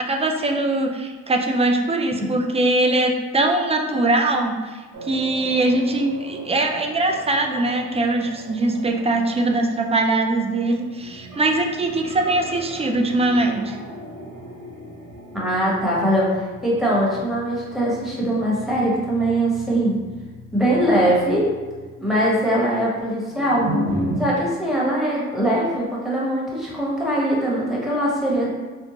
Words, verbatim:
Acaba sendo cativante por isso, porque ele é tão natural que a gente. É, é engraçado, né? Quebra de, de expectativa das atrapalhadas dele. Mas aqui, o que, que você tem assistido ultimamente? Ah, tá, valeu. Então, ultimamente eu tenho assistido uma série que também é assim, bem leve, mas ela é policial. Só que assim, ela é leve porque ela é muito descontraída, não tem aquela série